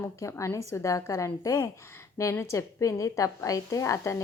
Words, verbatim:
ముఖ్యం అని సుధాకర్ అంటే నేను చెప్పింది తప్పు అయితే అతన్ని